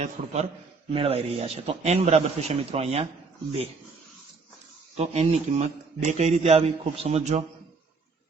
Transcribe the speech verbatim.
Method પર મેળવાઈ રહ્યા છે. તો n બરાબર થશે મિત્રો અહીંયા બે. તો n ની કિંમત બે કઈ રીતે આવી ખૂબ સમજો.